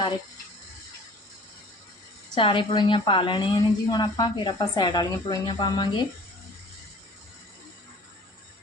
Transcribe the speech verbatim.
ਚਾਰੇ ਚਾਰੇ ਪਲੋਈਆਂ ਪਾ ਲੈਣੇ ਨੇ ਜੀ। ਹੁਣ ਆਪਾਂ ਫਿਰ ਆਪਾਂ ਸਾਈਡ ਵਾਲੀਆਂ ਪਲੋਈਆਂ ਪਾਵਾਂਗੇ।